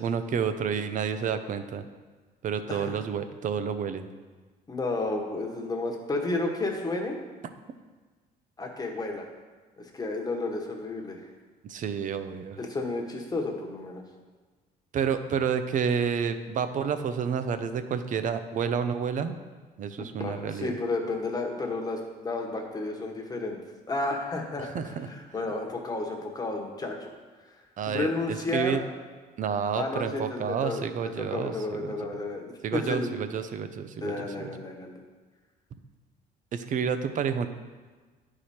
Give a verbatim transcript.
Uno que otro y nadie se da cuenta, pero todos los hue- todos lo huelen. No, eso es lo más. Prefiero que suene a que huela. Es que el olor es horrible. Sí, obvio. El sonido es chistoso, por lo menos. Pero, pero de que va por las fosas nasales de cualquiera, huela o no huela, eso es una Ah, sí, realidad. pero depende, la, pero las, las bacterias son diferentes. Ah, bueno, enfocados, enfocados, muchacho. A ver, Renunciar. escribir. No, Ah, pero no, sí, te enfocado, toca, sigo te toca, me yo, toca, me sigo toca, yo. me Sigo yo, sigo yo, toca. sigo yo, sigo yo, Dale, sigo yo. dale, dale. Escribir a tu pareja,